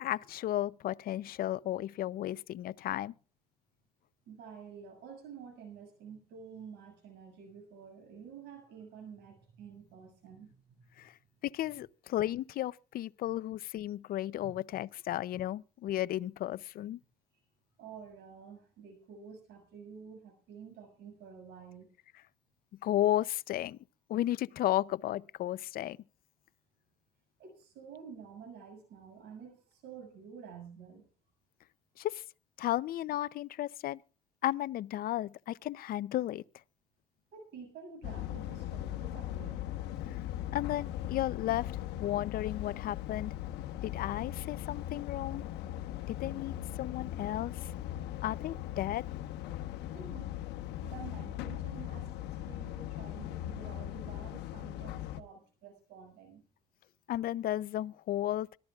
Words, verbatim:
actual potential or if you're wasting your time. while also not investing too much energy before you have even met in person. Because plenty of people who seem great over text are, you know, weird in person. Or uh, they ghost after you have been talking for a while. Ghosting. We need to talk about ghosting. It's so normalized now and it's so rude as well. Just tell me you're not interested. I'm an adult. I can handle it. But people would rather just talk this out. And then you're left wondering what happened. Did I say something wrong? Did they meet someone else? Are they dead? The management messages you trying to figure out why some just stopped responding. And then there's the whole